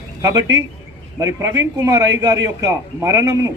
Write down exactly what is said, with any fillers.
కాబట్టి మరి ప్రవీణ్ కుమార్ అయ్య గారి యొక్క మరణంను